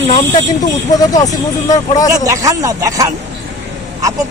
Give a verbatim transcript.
নামটা কিন্তু উদ্বোধক অসিত মজুমদার করা আছে, দেখান না দেখান।